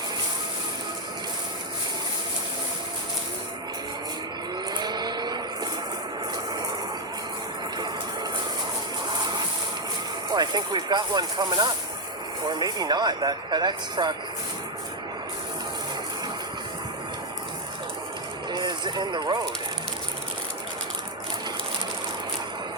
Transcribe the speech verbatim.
Well, I think we've got one coming up, or maybe not. That FedEx truck is in the road.